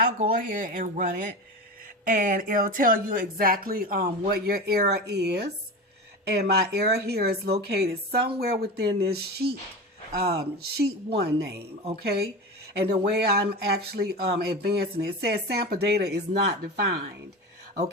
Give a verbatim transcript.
I'll go ahead and run it, and it'll tell you exactly um, what your error is. And my error here is located somewhere within this sheet, um, sheet one name, okay? And the way I'm actually um, advancing it, it says sample data is not defined.